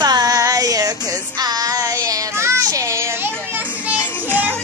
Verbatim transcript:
fire, cause I am a champion.